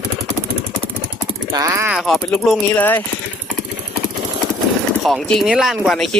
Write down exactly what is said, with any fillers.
อ่าขอเป็นลูกๆนี้เลยของจริงนี่ลั่นกว่าในคลิป